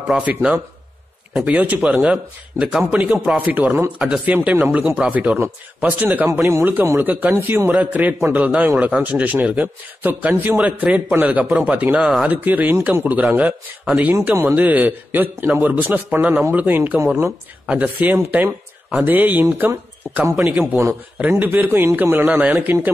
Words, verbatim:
ப்ராஃபிட்னா இப்ப யோசிச்சு பாருங்க, இந்த கம்பெனிக்கும் ப்ராஃபிட் வரணும், அட் த சேம் டைம் நம்மளுக்கும் ப்ராஃபிட் வரணும். ஃபர்ஸ்ட் இந்த கம்பெனி முழுக்க முழுக்க கன்சியூமரை கிரியேட் பண்றது தான் இவங்களோட கான்சென்ட்ரேஷன் இருக்கு. சோ கன்சியூமரை கிரியேட் பண்ணதுக்கு அப்புறம் பாத்தீங்கன்னா அதுக்கு இன்கம் கொடுக்குறாங்க. அந்த இன்கம் வந்து நம்ம ஒரு பிசினஸ் பண்ணா நம்மளுக்கும் இன்கம் வரணும், அட் த சேம் டைம் அதே இன்கம் கம்பெனிக்கும் போகணும். ரெண்டு பேருக்கும் இன்கம் இல்லைன்னா எனக்கு இன்கம்